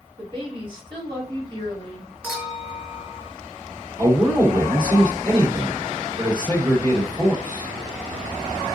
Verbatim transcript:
The babies still love you dearly. A whirlwind means anything but a segregated force.